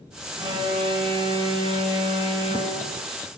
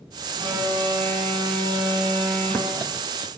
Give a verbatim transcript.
(no speech)